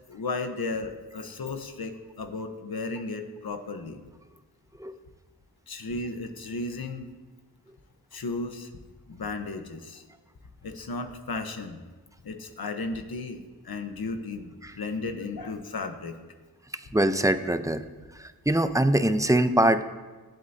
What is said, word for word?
why they're uh, so strict about wearing it properly. Chre- Freezing shoes, bandages. It's not fashion, it's identity and duty blended into fabric. Well said, brother. You know, and the insane part